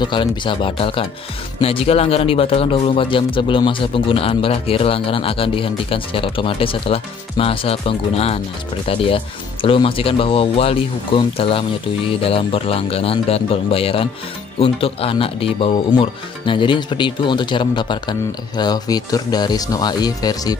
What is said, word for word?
kalian bisa batalkan. Nah, jika langganan dibatalkan dua puluh empat jam sebelum masa penggunaan berakhir, langganan akan dihentikan secara otomatis setelah masa penggunaan. Nah, seperti tadi ya. Lalu memastikan bahwa wali hukum telah menyetujui dalam berlangganan dan pembayaran untuk anak di bawah umur. Nah, jadi seperti itu untuk cara mendapatkan uh, fitur dari Snow A I versi